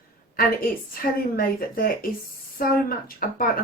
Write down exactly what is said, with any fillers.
and it's telling me that there is so much abundance.